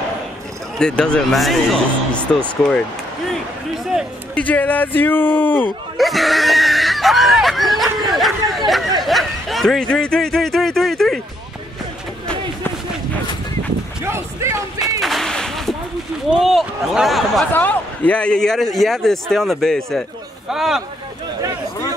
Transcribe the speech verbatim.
It doesn't matter, he, just, he still scored. Three, three, six. D J, that's you! Three, three, three, three, three, three, three. Yo, stay on B! Oh, that's out. Yeah, yeah, you gotta, you have to stay on the base. Come.